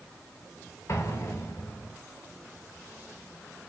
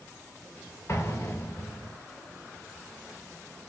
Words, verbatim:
(no speech)